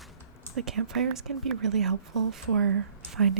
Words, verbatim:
The campfires can be really helpful for finding